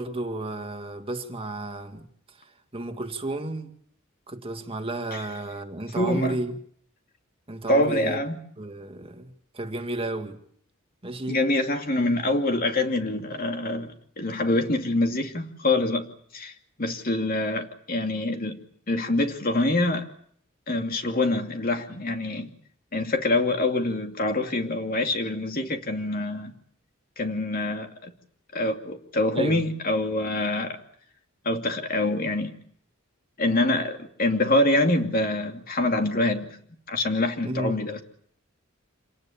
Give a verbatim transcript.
برضو آه، بسمع لأم كلثوم. كنت بسمع لها انت سومة. عمري. انت طبعا يا عمري عم. آه، كانت جميلة أوي. ماشي. جميل، تعرف إنه من أول الأغاني ال- آه، اللي حببتني في المزيكا خالص بقى. بس ال يعني ال- اللي حبيته في الأغنية آه، مش الغنى، اللحن يعني. يعني فاكر أول أول تعرفي أو عشقي بالمزيكا كان آه، كان آه، آه، ايوه، توهمي أو آه، أو تخ أو يعني إن أنا انبهار يعني بمحمد عبد الوهاب عشان لحن أنت عمري ده.